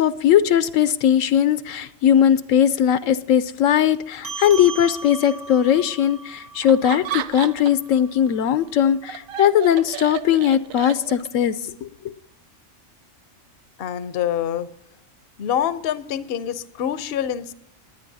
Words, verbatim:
of future space stations, human space, space flight, and deeper space exploration show that the country is thinking long term rather than stopping at past success. And uh, long term thinking is crucial in